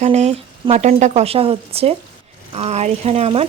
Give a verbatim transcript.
এখানে মাটনটা কষা হচ্ছে আর এখানে আমার